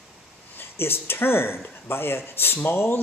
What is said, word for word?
is turned by a small